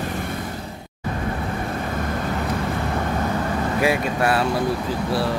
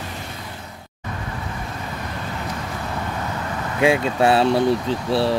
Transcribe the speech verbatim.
Oke, kita menuju ke